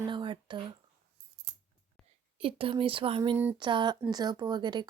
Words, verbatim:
वाटतं. इथं मी स्वामींचा जप वगैरे